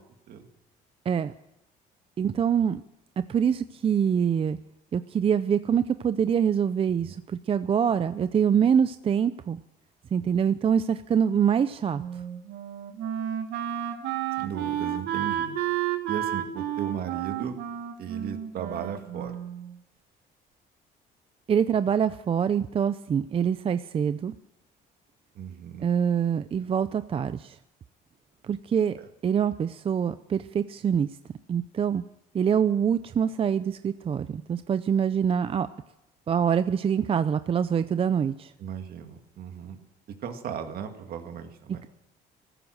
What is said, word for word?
É, então é por isso que eu queria ver como é que eu poderia resolver isso, porque agora eu tenho menos tempo, você entendeu? Então isso está ficando mais chato. Sem dúvidas, entendi. E assim, o teu marido, ele trabalha fora? Ele trabalha fora, então assim, ele sai cedo uhum. uh, e volta tarde. Porque ele é uma pessoa perfeccionista, então ele é o último a sair do escritório. Então você pode imaginar a, a hora que ele chega em casa, lá pelas oito da noite. Imagino. Uhum. E cansado, né? Provavelmente também.